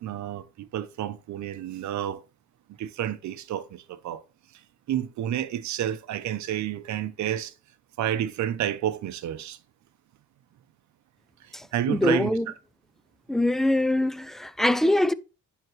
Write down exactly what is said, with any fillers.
uh, people from Pune love different taste of misal pav. In Pune itself, I can say you can taste five different type of misals. Have you tried misal? Though, mm, actually, I just